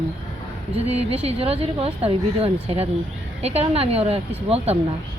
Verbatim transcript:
যদি বেশি জোরাজোরি করস তাহলে ভিডিও আমি ছেড়ে দিই, এই কারণে আমি ওরা কিছু বলতাম না।